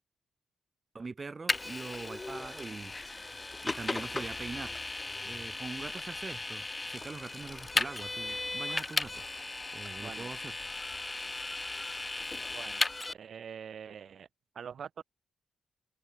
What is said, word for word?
A mi perro lo voy a y, y también lo solía peinar. Eh, con un gato se hace esto. Sé que a los gatos no les gusta el agua. Tú bañas a tus gatos. O lo puedo Bueno, hacer. bueno. Eh, a los gatos